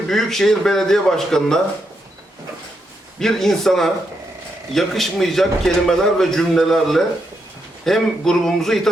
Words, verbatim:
Büyükşehir Belediye Başkanı'na bir insana yakışmayacak kelimeler ve cümlelerle hem grubumuzu hitap